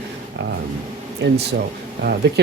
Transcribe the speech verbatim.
Um, and so uh, the